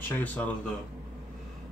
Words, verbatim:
chase out of the